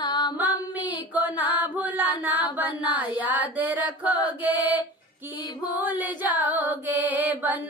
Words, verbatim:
Mummy को ना भुलाना बन्ना, याद रखोगे कि भूल जाओगे बन्ना।